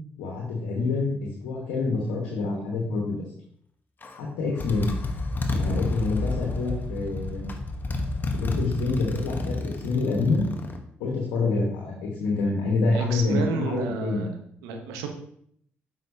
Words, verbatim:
وقعدت تقريبا اسبوع كامل ما اتفرجش غير على حلقات مارفل بس. حتى اكس مان، يعني لما جه سالتها في في دكتور سترينج لما تطلع حلقات اكس مان القديمه، قلت اتفرج على اكس مان كمان، مع ان ده احلى من اكس مان، احلى حلقه في تاني. ما ما